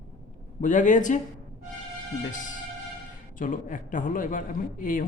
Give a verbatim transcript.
বোঝা গিয়েছে? বেশ, চলো একটা হলো। এবার আমি এই